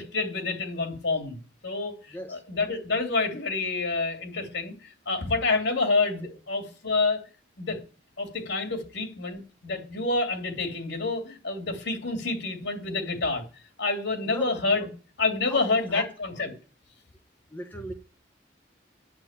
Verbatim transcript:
associated with it in one form. So uh, Yes. that is that is why it's very uh, interesting. Uh, but I have never heard of uh, the of the kind of treatment that you are undertaking. You know, uh, the frequency treatment with the guitar. I've uh, never No, no. heard. I've never How it heard how that concept. literally